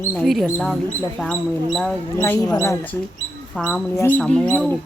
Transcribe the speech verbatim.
night எல்லாம் வீட்டில் family எல்லாம் லைவெல்லாம் வச்சு ஃபேமிலியாக செம்மையாக